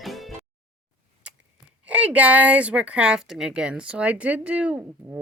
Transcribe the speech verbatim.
Hey guys, we're crafting again. So I did do